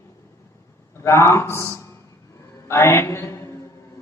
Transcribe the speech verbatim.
Rams and